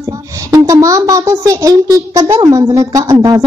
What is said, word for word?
इन तमाम बातों से इल्म की कदर और मंजिलत का अंदाजा